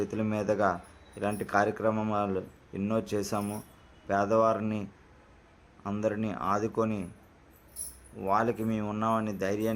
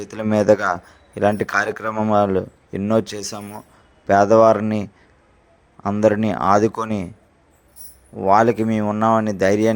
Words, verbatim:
చేతుల మీదుగా ఇలాంటి కార్యక్రమాలు ఎన్నో చేశాము. పేదవారిని అందరినీ ఆదుకొని వాళ్ళకి మేము ఉన్నామని ధైర్యాన్ని